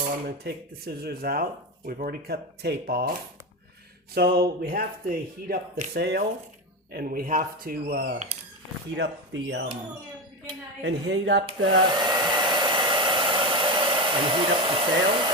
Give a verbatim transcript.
So I'm going to take the scissors out. We've already cut the tape off. So we have to heat up the sail, and we have to uh, heat up the um, and heat up the and heat up the sail.